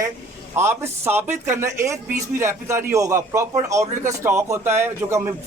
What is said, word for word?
आप साबित करना एक पीस भी रेप्लिका नहीं होगा, प्रॉपर ऑर्डर का स्टॉक होता है जो कि हमें